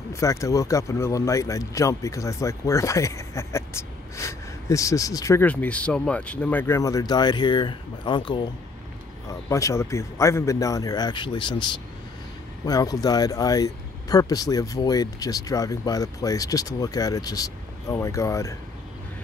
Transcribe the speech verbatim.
In fact, I woke up in the middle of the night and I jumped because I was like, where am I at? This just this triggers me so much. And then my grandmother died here, my uncle, a bunch of other people. I haven't been down here actually since my uncle died. I purposely avoid just driving by the place just to look at it. Just, oh my God.